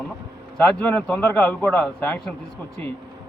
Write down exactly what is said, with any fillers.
సాధ్యమైన తొందరగా అవి కూడా శాంక్షన్ తీసుకొచ్చి